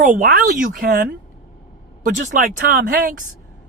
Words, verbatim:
For a while you can, but just like Tom Hanks,